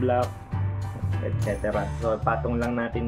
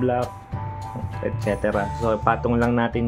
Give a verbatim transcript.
block, et cetera. So patong lang natin